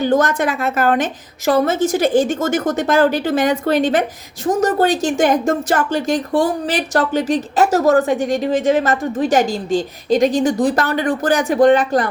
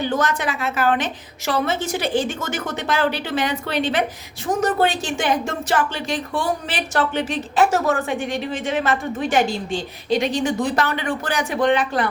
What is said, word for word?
লো আঁচে রাখার কারণে সময় কিছুটা এদিক ওদিক হতে পারে, ওটা একটু ম্যানেজ করে নেবেন। সুন্দর করে কিন্তু একদম chocolate cake, homemade chocolate cake এত বড় সাইজে রেডি হয়ে যাবে মাত্র দুইটা ডিম দিয়ে। এটা কিন্তু দুই পাউন্ডের উপরে আছে বলে রাখলাম।